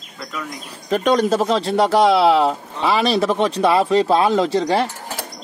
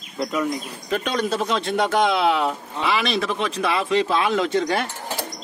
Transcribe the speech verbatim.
Petrol நிற்கும். Petrol இந்த பக்கம் வச்சுருந்தாக்கா ஆனே இந்த பக்கம் வச்சுருந்தா ஆஃப், இப்போ ஆனில் வச்சுருக்கேன்.